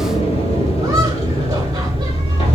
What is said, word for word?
(no speech)